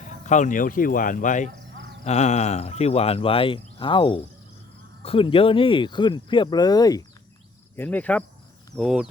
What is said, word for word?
ข้าวเหนียวที่หวานไว้อ่าที่หวานไว้เอ้าขึ้นเยอะนี่ขึ้นเพียบเลยเห็นไหมครับโอ้